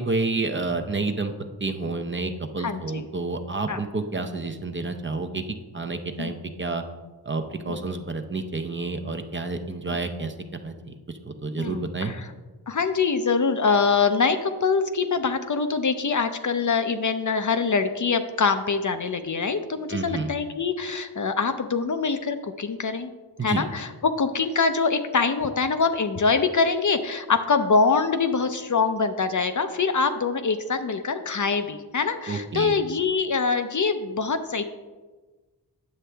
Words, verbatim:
कोई अ, नई दंपत्ति हों, नए कपल्स हाँ हों, जी। तो आप हाँ। उनको क्या सजेशन देना चाहोगे कि खाने के हुँ, टाइम पे क्या अ, प्रिकॉशंस बरतनी चाहिए और क्या एन्जॉय कैसे करना चाहिए? कुछ हो तो ज़रूर हुँ। बताएँ। हाँ जी, ज़रूर। अ, नए कपल्स की मैं बात करूँ तो देखिए आजकल इवन हर लड़की अब काम पे जाने लगी है, राइट? तो मुझे हुँ, ऐसा हुँ। लगता है कि अ, आप दोनों मिलकर कुकिंग करें, है ना? जी। वो कुकिंग का जो एक टाइम होता है ना, वो आप एन्जॉय भी करेंगे, आपका बॉन्ड भी बहुत स्ट्रॉन्ग बनता जाएगा, फिर आप दोनों एक साथ मिलकर खाएँ भी, है ना? ओके। तो ये अ, ये बहुत सही